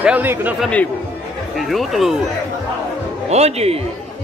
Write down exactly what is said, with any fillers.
É o Lico, nosso amigo. E junto. Onde?